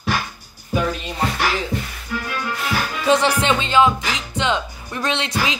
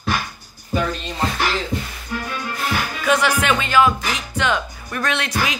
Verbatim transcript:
thirty in my field. Cause I said we all geeked up. We really tweaked